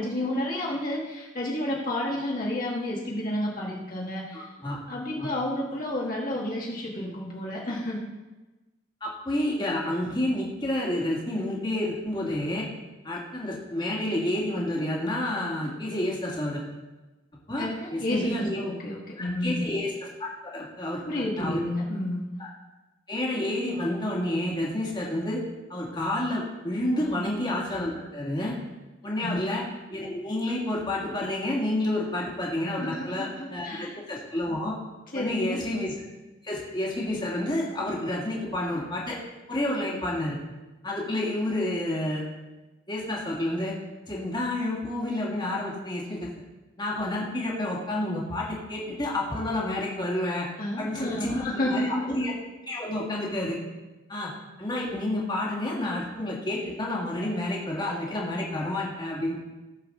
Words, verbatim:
ரஜினியோட நெறையா வந்து ரஜினியோட பாடல்கள் நெறையா வந்து எஸ்பிபி தானங்க பாடியிருக்காங்க. ஆமா, அப்டிங்கும்போது ஆமா. அவங்களுக்குள்ள ஒரு நல்ல ஒரு ரிலேஷன்ஷிப் இருக்கும் போல. அப்பயே அ அங்கேயே நிக்கிறாரு. ரஜினி நின்னுட்டே இருக்கும்போதே, அடுத்து அந்த ஸ் மேடையில ஏறி வந்தவர் யாருன்னா, கேஜே யேசுதாஸ் அவர்கள். அப்ப யாருங்க? எஸ்பிபியும் அங்கே ஏசுதாஸா ஓகே, ஓகே. அ கேஜே ம். யேசுதாஸ் பாட்டு பாடுறப்ப அவருக்கு புரியுது, பாத்தீங்கன்னா, அவரு புரியுதுங்க. ம். மேடை ஏறி வந்தோனே ரஜினி சார் வந்து அவர் கால்ல விழுந்து வணங்கி ஆசிர்வாதம் பண்றாரு. உடனே ம். அவர்ல எனக்கு நீங்களே இப்போ ஒரு பாட்டு பாடுறீங்க, நீங்களும் ஒரு பாட்டு பாடுறீங்கன்னு அவர் நக்கலா அ ரஜினி சார் சொல்லவும், உடனே சரிங்க. SPB sir yes SPB sir வந்து அவருக்கு ரஜினிக்கு பாடுன ஒரு பாட்ட ஒரே ஒரு லைன் பாடுனாரு. அதுக்குள்ள இவரு ஜேசுதாஸ் அவர்கள் வந்து, "செந்தாழம் பூவில்" அப்படின்னு ஆரம்பிச்சது எஸ்பிபி சார். நான் கொஞ்ச நேரம் கீழ போய் உட்கார்ந்து உங்க பாட்ட கேட்டுட்டு அப்புறம் தான் நான் மேடைக்கு வருவேன். ஆ. அப்படின்னு சொல்லி சின்ன பிள்ளை மாரி அவரு என்கிட்ட கீழ வந்து உட்காந்துட்டாரு. ஆ அண்ணா இப்ப நீங்க பாடுங்க. நான் அடுத்து உங்கள கேட்டுட்டு தான் நான் மறுபடியும் மேடைக்கு வருவேன். அது வரைக்கும் நான் மேடைக்கு வரமாட்டேன் அப்படின்னு.